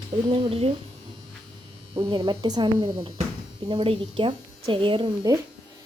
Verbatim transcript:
പിന്നെ ഇവിടെ ഒരു ഊഞ്ഞാൽ മറ്റേ സാധനം വരുന്നുണ്ട് കേട്ടോ. പിന്നെ ഇവിടെ ഇരിക്കാം ചെയറുണ്ട്.